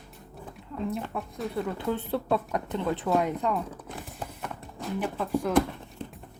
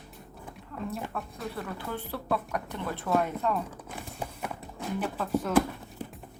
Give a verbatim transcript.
압력밥솥으로 돌솥밥 같은 걸 좋아해서 압력밥솥